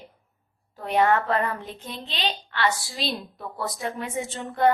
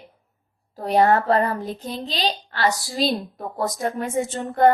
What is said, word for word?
तो यहाँ पर हम लिखेंगे अश्विन, तो कोष्टक में से चुनकर